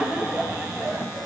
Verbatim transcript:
(no speech)